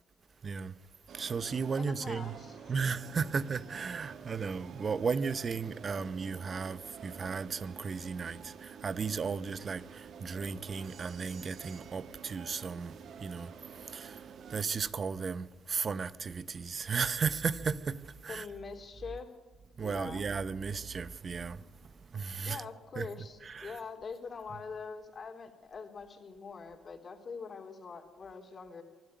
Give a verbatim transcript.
Yeah. So see when you're saying I know, but when you're saying um you have you've had some crazy nights, are these all just like drinking and then getting up to some, you know, let's just call them fun activities? Some mischief, Well, yeah. yeah, the mischief, yeah. Yeah, of course. Yeah, there's been a lot of those. I haven't as much anymore, but definitely when I was a lot when I was younger.